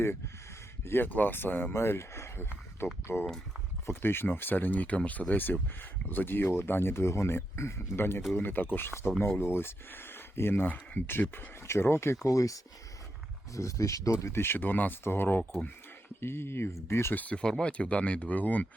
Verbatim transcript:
Є клас ей ем ель, тобто фактично вся лінійка мерседесів задіяла дані двигуни. Дані двигуни також встановлювались і на Jeep Cherokee колись до дві тисячі дванадцятого року. І в більшості форматів даний двигун